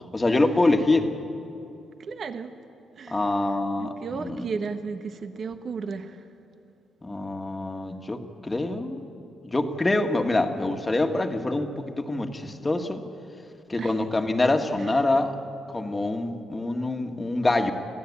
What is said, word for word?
O sea, yo lo puedo elegir. Claro, el Ah, que vos quieras, el que se te ocurra. ah, yo creo, yo creo, no, mira, me gustaría para que fuera un poquito como chistoso, que cuando caminara sonara como un, un, un- un gallo.